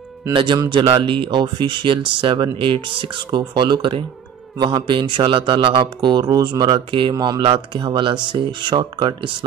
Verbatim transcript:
नजम जलाली official seven eight six को follow करें। वहाँ पे इंशाल्लाह ताला आपको रोज़मर्रा के मामलात के हवाला से शॉर्टकट इस्लाम